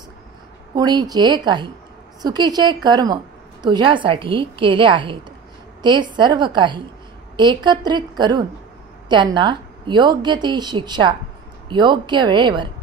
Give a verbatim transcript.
कुणी जे काही चुकीचे कर्म तुझ्यासाठी केले आहेत ते सर्व काही एकत्रित करून त्यांना योग्य ती शिक्षा योग्य वेळेवर